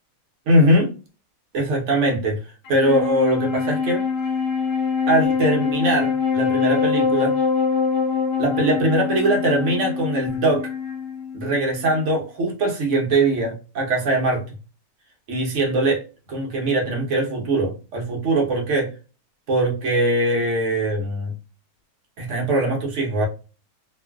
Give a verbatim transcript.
Ujú, exactamente. Pero lo que pasa es que al terminar la primera película, la, pe- la primera película termina con el Doc regresando justo al siguiente día a casa de Marty y diciéndole como que mira, tenemos que ir al futuro. ¿Al futuro por qué? Porque mm, están en problemas tus hijos. ¿Ah?